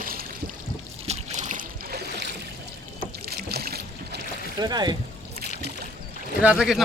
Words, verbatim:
Radhakrishna